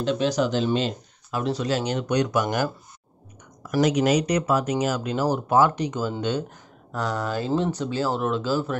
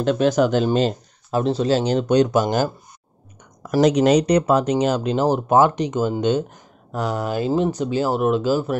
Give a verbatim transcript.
கிட்ட பேசாதல்மே அப்படின்னு சொல்லி அங்கேருந்து போயிருப்பாங்க. அன்னைக்கு நைட்டே பார்த்தீங்க அப்படின்னா ஒரு பார்ட்டிக்கு வந்து இன்வின்சிபிளையும் அவரோட கேர்ள் ஃப்ரெண்ட்